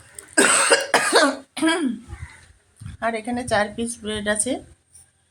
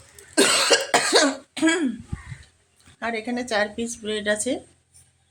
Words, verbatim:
আর এখানে চার piece bread আছে।